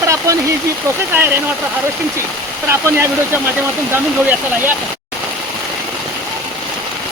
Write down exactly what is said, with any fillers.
तर आपण ही जी प्रोसेस आहे रेन वॉटर हार्वेस्टिंगची तर आपण या व्हिडिओच्या माध्यमातून जाणून घेऊया. चला या.